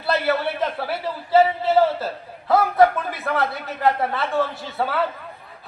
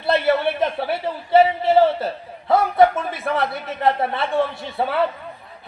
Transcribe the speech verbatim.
येवल्याच्या सभेत उच्चारण केलं होतं. हा आमचा कुणबी समाज एकेकाळचा नागवंशी समाज